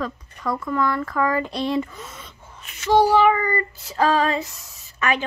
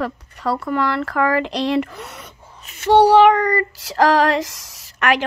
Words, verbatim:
a Pokemon card and full art. Uh, I don't.